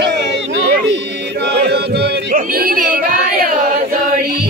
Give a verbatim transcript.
नीली गाय जोड़ी